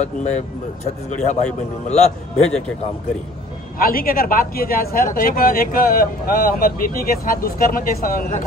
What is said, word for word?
में छत्तीसगढ़िया भाई बहन मला भेजे के काम करी। हाल ही की अगर बात की जाए सर तो एक एक हमारे बेटी के साथ दुष्कर्म के